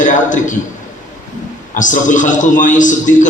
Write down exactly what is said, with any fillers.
രാത്രിക്ക് അഷ്റഫുൽ ഖൽഖുമായി സിദ്ദീഖ്